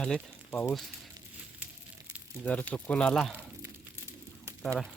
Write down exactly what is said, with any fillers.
झालेत. पाऊस जर चुकून आला तर